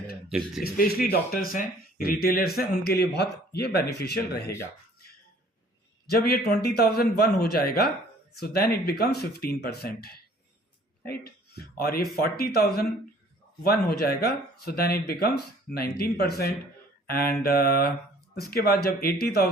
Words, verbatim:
Specially doctors हैं, retailers हैं, उनके लिए बहुत ये बेनिफिशियल रहेगा। जब ये ट्वेंटी थाउजेंड वन हो जाएगा so then it becomes fifteen percent, right, और ये फोर्टी थाउजेंड वन हो जाएगा so then it becomes nineteen percent, and उसके बाद जब एटी थाउजेंड